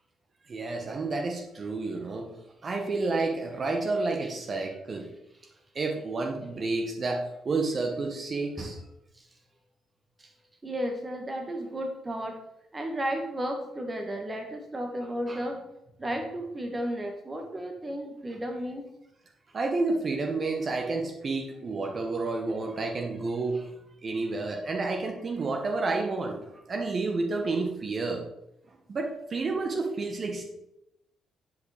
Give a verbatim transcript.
Yes, and that is true, you know. I feel like rights are like a cycle. If one breaks, the whole circle shakes. Yes, uh, that is good thought. And right works together. Let us talk about the right to freedom next. What do you think freedom means? I think the freedom means I can speak whatever I want, I can go anywhere, and I can think whatever I want and live without any fear. But freedom also feels like